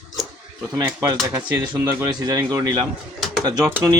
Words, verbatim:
প্রথমে এক পাশ দেখাচ্ছি, এই যে সুন্দর করে সিজারিং করে নিলাম। তা যত্ন নিয়ে